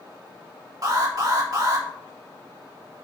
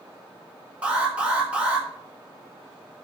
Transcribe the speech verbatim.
(no speech)